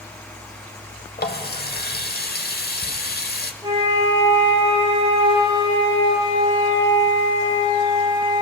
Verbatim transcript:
(no speech)